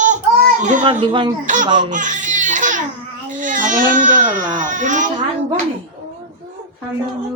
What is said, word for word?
দিবান বাইরে আরে হেন